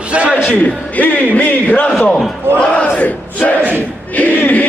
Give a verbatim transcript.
Przeciw imigrantom! Polacy przeciw imigrantom!